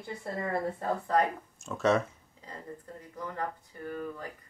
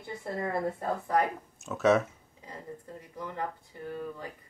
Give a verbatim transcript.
Nature Center on the south side. Okay. And it's going to be blown up to like